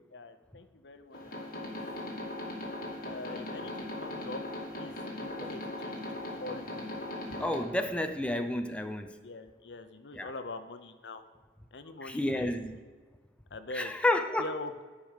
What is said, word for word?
Yeah, thank you very much. Uh, Oh, definitely I won't. I won't. Yes, yes, you know it's Yeah. all about money now. Any money you get, Yes. I beg, pay up.